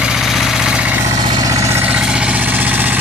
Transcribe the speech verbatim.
(no speech)